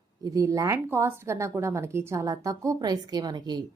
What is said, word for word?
ఇది land cost కన్నా కూడా మనకి చాలా తక్కువ ప్రైస్కే మనకి